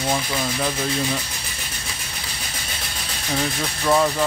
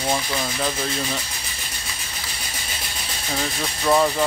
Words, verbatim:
once on another unit, and it just dries out.